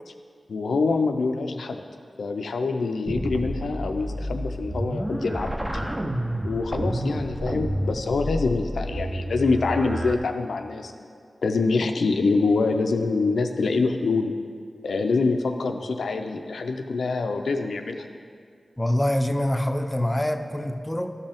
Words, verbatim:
وهو ما بيقولهاش لحد، فبيحاول يجري منها أو يستخبى في إن هو يقعد يلعب وخلاص يعني فاهم، بس هو لازم يتع... يعني لازم يتعلم إزاي يتعامل مع الناس، لازم يحكي اللي جواه، لازم الناس تلاقي له حلول، آه لازم يفكر بصوت عالي، الحاجات دي كلها هو لازم يعملها. والله يا جيمي انا حاولت معاه بكل الطرق